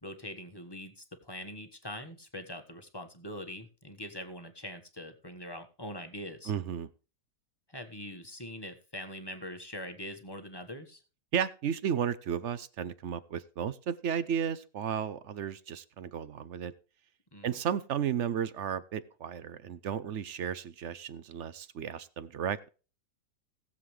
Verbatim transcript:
Rotating who leads the planning each time spreads out the responsibility and gives everyone a chance to bring their own own ideas. Hmm. Have you seen if family members share ideas more than others? Yeah, usually one or two of us tend to come up with most of the ideas while others just kind of go along with it. And Mm, some family members are a bit quieter and don't really share suggestions unless we ask them directly.